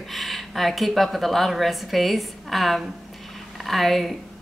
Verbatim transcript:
I keep up with a lot of recipes. Um, I